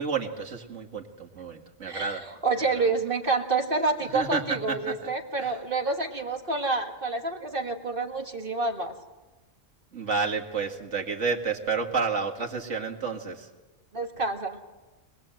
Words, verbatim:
Muy bonito, eso es muy bonito, muy bonito, me agrada. Oye Luis, me encantó este ratico contigo, ¿viste? Pero luego seguimos con la, con esa porque se me ocurren muchísimas más. Vale, pues de aquí te, te espero para la otra sesión entonces. Descansa.